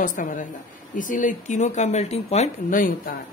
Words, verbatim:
अवस्था में रहेगा, इसीलिए तीनों का मेल्टिंग पॉइंट नहीं होता है।